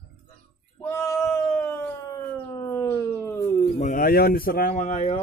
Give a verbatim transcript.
Wow. Mga ayon, diserang mga ayon.